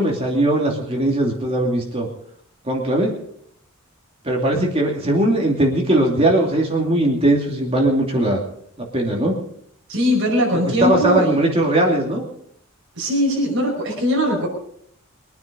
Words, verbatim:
me salió la sugerencia después de haber visto Cónclave, pero parece que, según entendí, que los diálogos ahí son muy intensos y valen mucho la, la pena, ¿no? Sí, verla con tiempo. Está basada y... en hechos reales, ¿no? Sí, sí, no, es que ya no recuerdo.